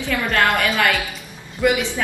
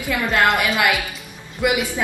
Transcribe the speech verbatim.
camera down and like really snap